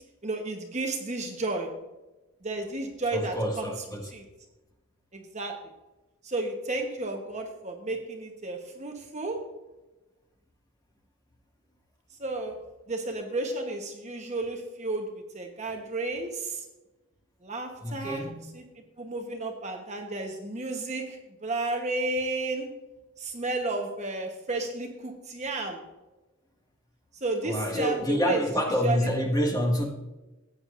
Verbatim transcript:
you know, it gives this joy. There is this joy Of that course, comes of with course. it. Exactly. So you thank your God for making it uh, fruitful. So the celebration is usually filled with uh, gatherings, laughter. You Okay. see people moving up and down. There's music blaring, smell of uh, freshly cooked yam. So this Wow. So the yam, the yam is is part of the usually celebration too.